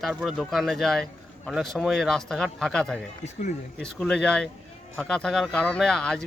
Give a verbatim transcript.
তারপরে দোকানে যায়, অনেক সময় রাস্তাঘাট ফাঁকা থাকে, স্কুলে যায় স্কুলে যায় ফাঁকা থাকার কারণে আজ